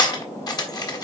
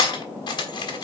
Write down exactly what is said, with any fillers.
(no speech)